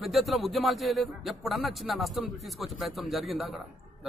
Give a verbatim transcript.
పెద్ద ఎత్తున ఉద్యమాలు చేయలేదు. ఎప్పుడన్నా చిన్న నష్టం తీసుకొచ్చే ప్రయత్నం జరిగిందా అక్కడ?